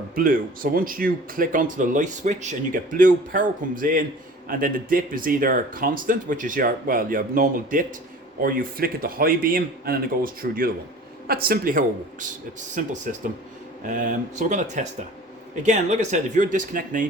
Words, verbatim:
blue. So once you click onto the light switch and you get blue, power comes in, and then the dip is either constant, which is your, well, your normal dip, or you flick it to high beam and then it goes through the other one. That's simply how it works. It's a simple system. Um, so we're going to test that. Again, like I said, if you're disconnecting